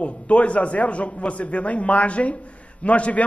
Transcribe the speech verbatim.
por dois a zero, o jogo que você vê na imagem. Nós tivemos